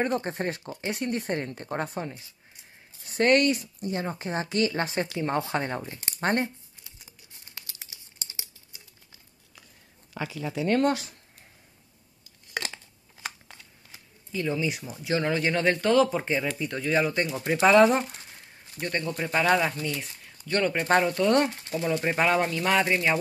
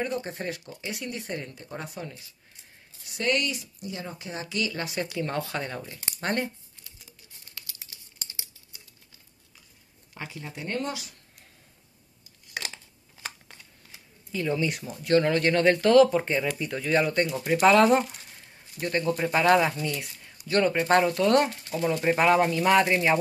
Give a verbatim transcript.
Recuerdo que fresco es indiferente, corazones. seis y ya nos queda aquí la séptima hoja de laurel, ¿vale? Aquí la tenemos. Y lo mismo, yo no lo lleno del todo porque, repito, yo ya lo tengo preparado. Yo tengo preparadas mis... Yo lo preparo todo, como lo preparaba mi madre, mi abuela.